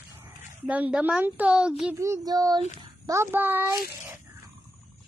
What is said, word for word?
Damdaman to, Gideon. Bye-bye.